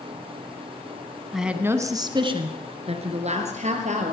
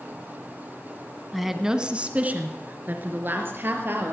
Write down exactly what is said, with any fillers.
I had no suspicion that for the last half hour